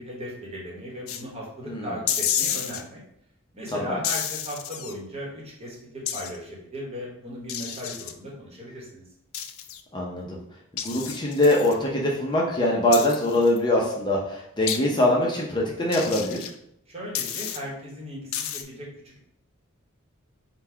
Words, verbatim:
bir hedef belirlemeyi ve bunu haftalık Hımm. takip etmeyi önermek. Mesela Tamam. herkes hafta boyunca üç kez fikir paylaşabilir ve bunu bir mesaj grubunda konuşabilirsiniz. Anladım. Grup içinde ortak hedef bulmak, yani, bazen zor olabiliyor aslında. Dengeyi sağlamak için pratikte ne yapılabilir? Şöyle ki herkesin ilgisini çekecek küçük